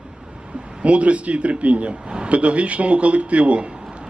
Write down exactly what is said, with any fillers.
мудрості і терпіння, педагогічному колективу